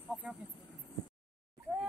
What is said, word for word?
Okay, okay.